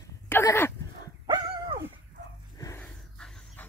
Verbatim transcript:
Go, go, go.